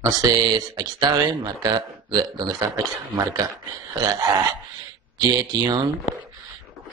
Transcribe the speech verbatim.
Entonces, aquí está, ¿ven? Marca, ¿dónde está? Aquí está, marca, Jetion.